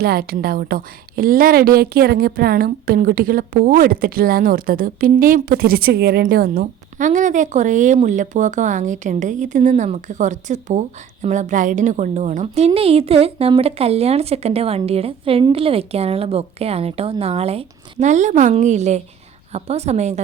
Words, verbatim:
ആയിട്ടുണ്ടാവും കേട്ടോ. എല്ലാം റെഡിയാക്കി ഇറങ്ങിയപ്പോഴാണ് പെൺകുട്ടികൾ പൂവ് എടുത്തിട്ടില്ല എന്ന് ഓർത്തത്. പിന്നെയും ഇപ്പോൾ തിരിച്ച് കയറേണ്ടി വന്നു. അങ്ങനെ അതേ കുറേ മുല്ലപ്പൂവൊക്കെ വാങ്ങിയിട്ടുണ്ട്. ഇതിന്ന് നമുക്ക് കുറച്ച് പൂ നമ്മളെ ബ്രൈഡിന് കൊണ്ടുപോകണം. പിന്നെ ഇത് നമ്മുടെ കല്യാണ ചെക്കൻ്റെ വണ്ടിയുടെ ഫ്രണ്ടിൽ വെക്കാനുള്ള ബൊക്കെയാണ് കേട്ടോ. നാളെ നല്ല ഭംഗിയില്ലേ. അപ്പോൾ സമയം